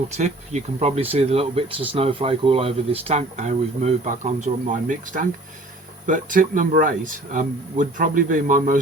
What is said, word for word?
tip. You can probably see the little bits of snowflake all over this tank now. We've moved back onto my mixed tank. But tip number eight um, would probably be my most